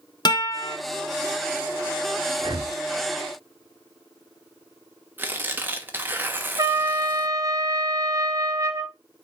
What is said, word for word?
(no speech)